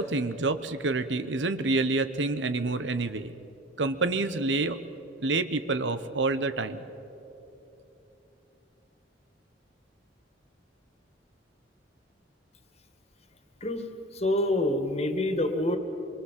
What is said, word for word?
think job security isn't really a thing anymore anyway. Companies lay, lay people off all the time. True. So maybe the old